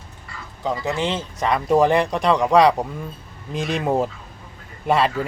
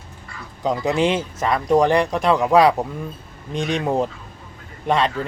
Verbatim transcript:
กล่องตัวนี้สามตัวแล้วก็เท่ากับว่าผมมีรีโมทรหัสอยู่